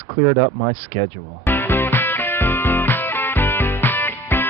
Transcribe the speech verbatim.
cleared up my schedule.